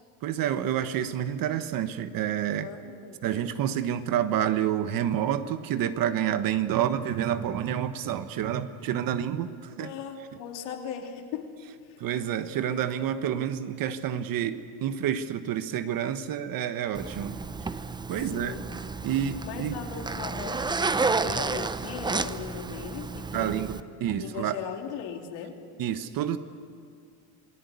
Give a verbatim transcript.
Pois é, eu eu achei isso muito interessante. É, se a gente conseguir um trabalho remoto que dê para ganhar bem em dólar, viver na Polônia é uma opção. Tirando a, tirando a língua, Ah, bom saber. pois é, tirando a língua, pelo menos em questão de infraestrutura e segurança, é, é ótimo. Pois é. E, Mas lá e no Canadá também é português a língua deles, a língua, tipo, isso, língua geral lá, inglês, né? isso, todo,